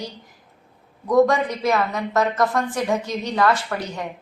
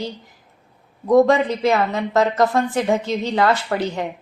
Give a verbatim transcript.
गोबर लिपे आंगन पर कफन से ढकी हुई लाश पड़ी है।